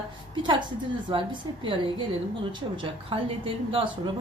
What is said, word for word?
Bir taksidiniz var. Biz hep bir araya gelelim. Bunu çabucak halledelim. Daha sonra